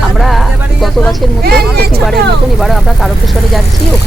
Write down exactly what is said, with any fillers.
আমরা গত বছরের মতো প্রতিবারের মতন এবারও আমরা তারকেশ্বরে যাচ্ছি।